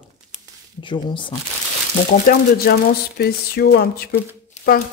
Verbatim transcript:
du rond cinq. Donc en termes de diamants spéciaux un petit peu